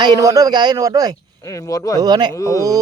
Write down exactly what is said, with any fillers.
ไอ้หนวดด้วยมันไอ้หนวดด้วยหนวดด้วยเออเนี่ย